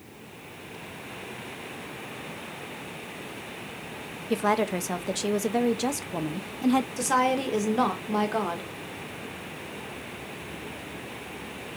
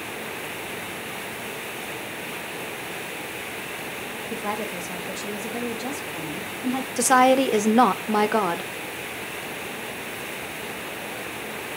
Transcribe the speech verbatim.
He flattered herself that she was a very just woman, and had society is not my god.